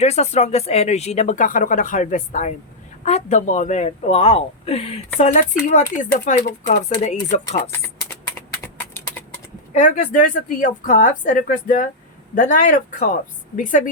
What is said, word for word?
there's a strongest energy na magkakaroon ka ng harvest time at the moment. Wow. So, let's see what is the Five of Cups and the Ace of Cups. And of course, there's a Three of Cups and of course, the, the Nine of Cups. Big sabihin,